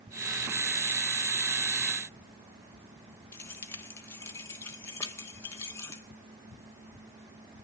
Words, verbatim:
(no speech)